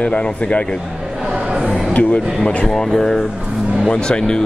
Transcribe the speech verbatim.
I don't think I could do it much longer once I knew